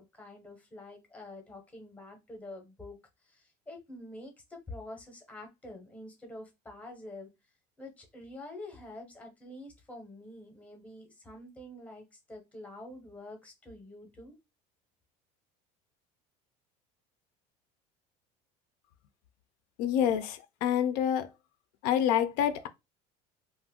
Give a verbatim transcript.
kind of like uh, talking back to the book. It makes the process active instead of passive, which really helps, at least for me. Maybe something like the cloud works to you too. Yes, and uh, I like that